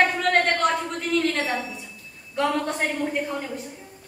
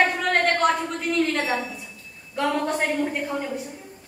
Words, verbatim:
ठुलोले दिएको अठीको दिनी लिन जानुपर्छ। गाउँमा कसरी मुख देखाउने भइसक्यो।